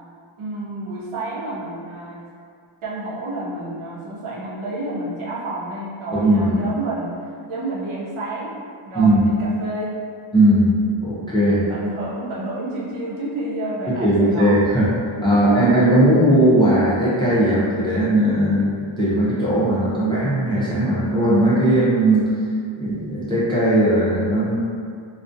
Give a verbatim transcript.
Ừm, buổi sáng là mình à, tranh thủ là mình à, sửa soạn hành lý rồi mình trả phòng đi, rồi Ừ. à, nhóm mình nhóm mình đi ăn sáng Ừ. rồi đi cà phê, Ừ. Ok. tận hưởng tận hưởng chill chill trước khi à, về Trước khi lại Sài lên xe. Gòn. À, em em có muốn mua quà trái cây gì không thì để anh ờ, tìm mấy cái chỗ mà nó có bán hải sản, mà có mấy cái um, trái cây rồi đó.